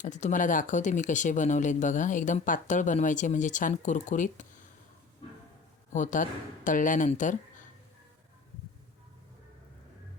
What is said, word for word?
आता तुम्हाला दाखवते मी कसे बनवलेत बघा। एकदम पातळ बनवायचे म्हणजे छान कुरकुरीत होतात तळल्यानंतर।